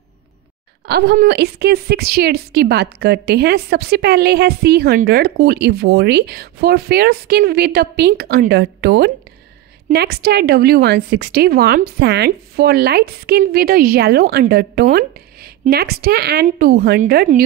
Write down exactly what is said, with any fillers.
अब हम लोग इसके सिक्स शेड्स की बात करते हैं। सबसे पहले है सी hundred cool ivory for fair skin with a pink undertone. Next है W one sixty warm sand for light skin with a yellow undertone. Next है एन टू हंड्रेड